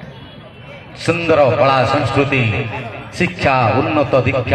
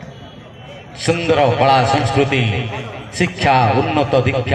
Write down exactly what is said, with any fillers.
सुंदर कला संस्कृति शिक्षा उन्नत दीक्षा